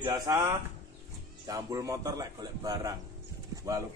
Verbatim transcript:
Biasa jambul motor lek golek barang. Walau